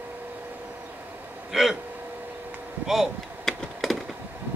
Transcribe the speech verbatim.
deux, oh.